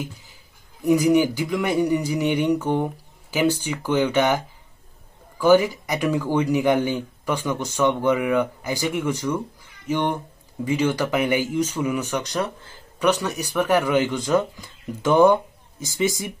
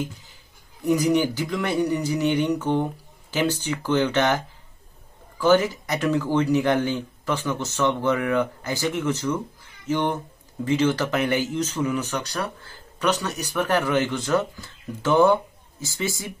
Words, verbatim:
Engineer diploma in engineering को chemistry को एउटा करेक्ट एटोमिक वेट निकाल्ने प्रश्नको सल्भ गरेर आइसकेको छु। यो भिडियो तपाईलाई युजफुल हुन सक्छ। प्रश्न यस प्रकार रहेको छ, द स्पेसिफिक